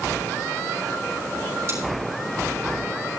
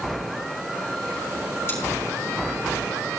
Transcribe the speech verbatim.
(no speech)